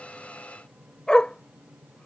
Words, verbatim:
(no speech)